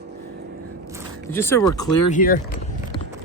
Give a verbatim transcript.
Just so we're clear here,